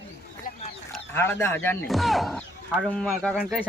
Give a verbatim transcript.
સાડા દસ હજાર ની સારું મારા કાકા ને કઈ